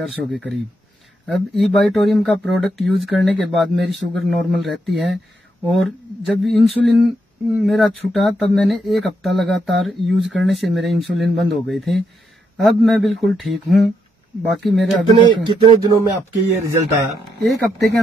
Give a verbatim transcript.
चार सौ के करीब। अब ई बायोटोरियम का प्रोडक्ट यूज करने के बाद मेरी शुगर नॉर्मल रहती है, और जब इंसुलिन मेरा छूटा तब मैंने एक हफ्ता लगातार यूज करने से मेरे इंसुलिन बंद हो गए थे। अब मैं बिल्कुल ठीक हूँ। बाकी मेरे कितने कितने दिनों में आपके ये रिजल्ट आया? एक हफ्ते के